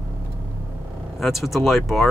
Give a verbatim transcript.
That's with the light bar.